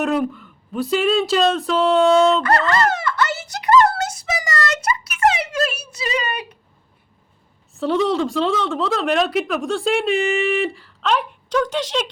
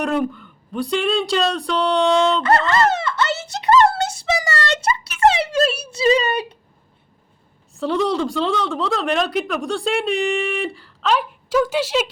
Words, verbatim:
Bu senin Chelsea. Aa, ayıcık almış bana. Çok güzel bir ayıcık. Sana da aldım, sana da aldım. O da merak etme, bu da senin. Ay çok teşekkür